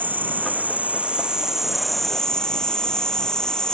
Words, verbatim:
(no speech)